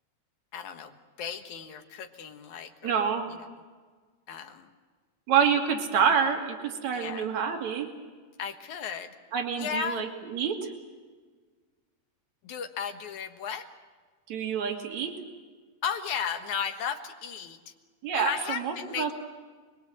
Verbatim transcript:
I don't know, baking or cooking, like, or, No. you know, um Well, you could start. You could start a Yeah. new hobby. I could. I mean, do you Yeah. like to eat? Do I do a what? Do you like to eat? Oh, yeah. No, I love to eat, and Yeah, I so have most been of us making